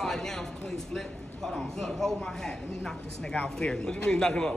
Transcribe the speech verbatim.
Five down for clean split. Hold on, look, hold my hat. Let me knock this nigga out fairly. What do you mean knock him out?